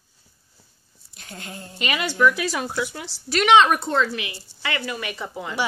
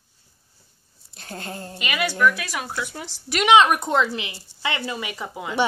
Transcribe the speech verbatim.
Hannah's birthday's on Christmas? Do not record me. I have no makeup on.